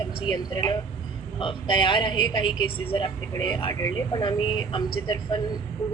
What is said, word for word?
आमची यंत्रणा तयार आहे. काही केसेस जर आपल्याकडे आढळले, पण आम्ही आमच्या तर्फे